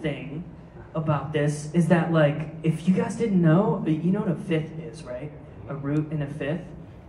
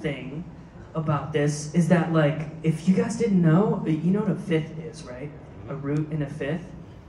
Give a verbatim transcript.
thing about this is that, like, if you guys didn't know, you know what a fifth is, right? A root and a fifth.